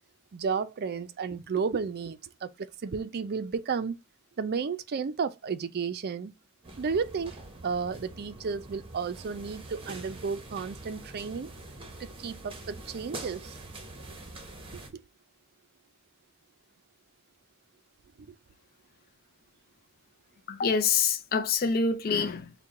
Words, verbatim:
job trends, and global needs, a flexibility will become the main strength of education. Do you think uh, the teachers will also need to undergo constant training to keep up with changes? Yes, absolutely.